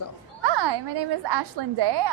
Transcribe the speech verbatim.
Hi, my name is Ashlyn Day.